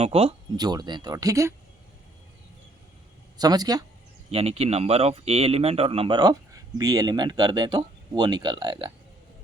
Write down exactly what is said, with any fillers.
को जोड़ दें तो, ठीक है, समझ गया। यानी कि नंबर ऑफ ए एलिमेंट और नंबर ऑफ बी एलिमेंट कर दें तो वो निकल आएगा।